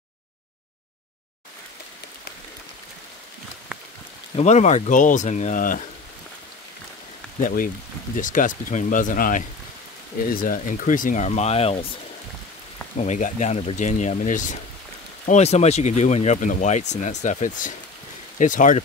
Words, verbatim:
And one of our goals in, uh, that we've discussed between Buzz and I is uh, increasing our miles when we got down to Virginia. I mean, there's only so much you can do when you're up in the whites and that stuff. It's it's hard to